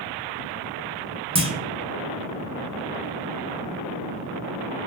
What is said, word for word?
(no speech)